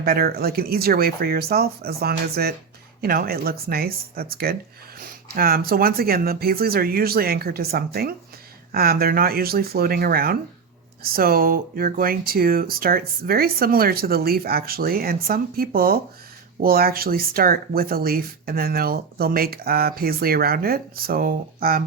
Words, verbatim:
better, like an easier way for yourself, as long as it, you know, it looks nice. That's good. Um, so once again, the paisleys are usually anchored to something. Um, they're not usually floating around. So you're going to start very similar to the leaf actually, and some people will actually start with a leaf and then they'll they'll make a paisley around it. So um,